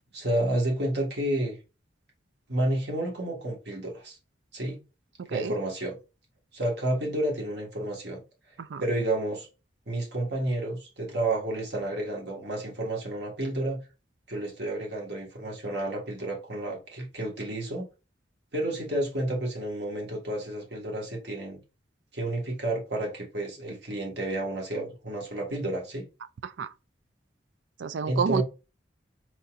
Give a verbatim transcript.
O sea, haz de cuenta que manejémoslo como con píldoras, ¿sí? Ok, La información. O sea, cada píldora tiene una información, ajá, pero digamos, mis compañeros de trabajo le están agregando más información a una píldora, yo le estoy agregando información a la píldora con la que, que utilizo, pero si te das cuenta, pues en un momento todas esas píldoras se tienen que unificar para que pues el cliente vea una, sola- una sola píldora, ¿sí? ajá. Entonces, un conjunto. Entonces,